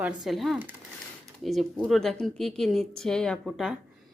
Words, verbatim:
Parcel. হ্যাঁ, এই যে পুরো দেখেন কি কি নিচ্ছে এই আপুটা।